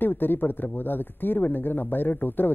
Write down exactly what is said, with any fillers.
தட்டி தெரியப்படுத்துகிற போது அதுக்கு தீர்வு என்னங்கிற நான் பைரவர்கிட்ட உத்தரவு